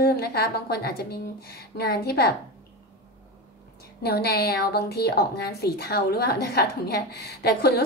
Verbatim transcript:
นะคะบางคนอาจจะมีงานที่แบบแนวแนวบางทีออกงานสีเทาหรือเปล่านะคะตรงเนี้ยแต่คุณรู้